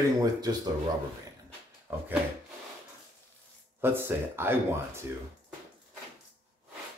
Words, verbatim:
with just a rubber band, okay? Let's say I want to